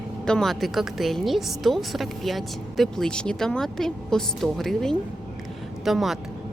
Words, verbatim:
Томати коктейльні сто сорок п'ять, тепличні томати по сто гривень. Томат